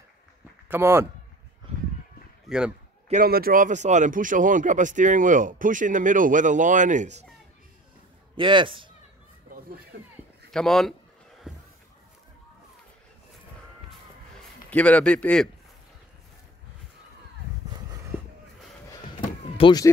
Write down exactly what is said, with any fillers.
Come on. You're going to get on the driver's side and push the horn, grab a steering wheel. Push in the middle where the lion is. Yes. Come on. Give it a bip bip. Push the